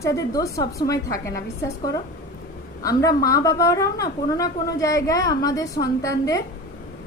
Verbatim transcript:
বাচ্চাদের দোষ সবসময় থাকে না, বিশ্বাস করো। আমরা মা বাবারাও না কোনো না কোনো জায়গায় আমাদের সন্তানদের